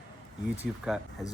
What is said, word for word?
YouTube cut has